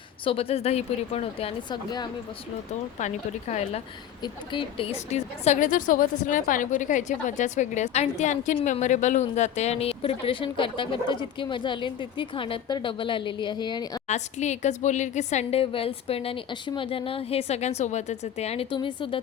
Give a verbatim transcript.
सोबतच दहीपुरी पण होते आणि सगळे आम्ही बसलो होतो पाणीपुरी खायला. इतकी टेस्टी, सगळे जर सोबत असल्याने पाणीपुरी खायची मजाच वेगळी असते आणि ती आणखीन मेमोरेबल होऊन जाते. आणि प्रिपरेशन करता करता जितकी मजा आली तितकी खाण्यात तर डबल आलेली आहे. आणि लास्टली एकच बोलली की संडे वेल स्पेंड, आणि अशी मजा ना हे सगळ्यांसोबतच येते. आणि तुम्ही सुद्धा